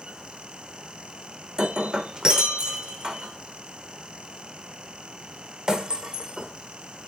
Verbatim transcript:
(no speech)